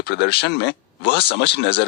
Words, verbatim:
प्रदर्शन में वह समझ नजर